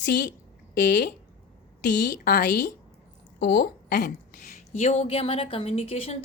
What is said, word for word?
C A T I O N. ये हो गया हमारा कम्युनिकेशन।